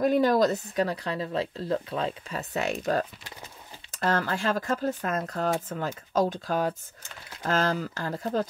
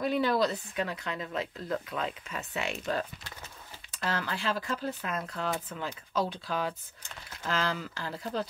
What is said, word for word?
really know what this is going to kind of like look like per se, but um, I have a couple of sand cards, some like older cards, um, and a couple of